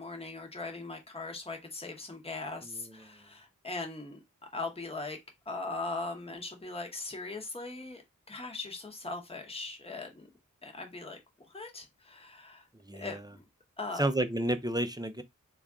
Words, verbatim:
morning or driving my car so I could save some gas. Mm. And I'll be like, um, and she'll be like, seriously? Gosh, you're so selfish. And, and I'd be like, what? Yeah. And, uh, Sounds like manipulation again.